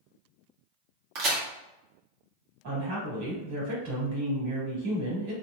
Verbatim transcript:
Unhappily, their victim being merely human, it